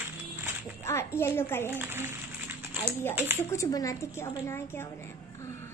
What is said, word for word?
Yellow colour है। अब इससे कुछ बनाते, क्या बनाए क्या बनाए